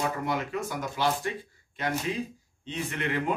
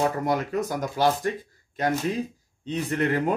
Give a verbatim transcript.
water molecules on the plastic can be easily removed.